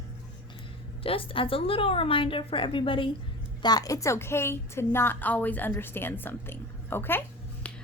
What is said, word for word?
Just as a little reminder for everybody that it's okay to not always understand something, okay?